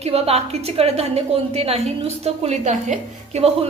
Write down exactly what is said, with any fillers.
किंवा बाकीचे कडधान्य कोणते नाही, नुसतं कुळीथ आहे किंवा हुल